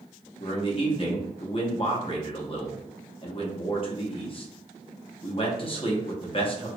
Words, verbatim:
During the evening, the wind moderated a little and went more to the east. We went to sleep with the best of